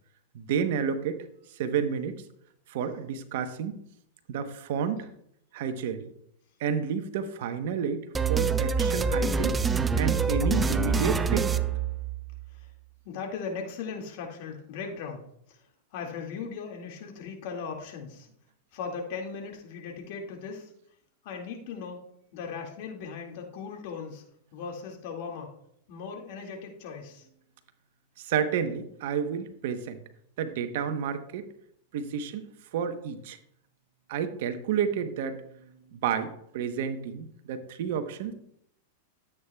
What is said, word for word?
Then allocate seven minutes for discussing the font hierarchy and leave the final eight for caption highlights and any immediate rework. That is an excellent structural breakdown. I've reviewed your initial three color options. For the ten minutes we dedicate to this, I need to know the rationale behind the cool tones versus the warmer, more energetic choice. Certainly, I will present the data on market precision for each. I calculated that by presenting the three options